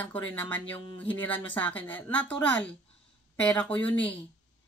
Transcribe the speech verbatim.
ko rin naman yung hiniram mo sa akin. Natural. Pera ko yun eh.